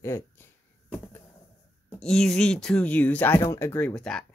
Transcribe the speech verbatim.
uh, easy to use. I don't agree with that.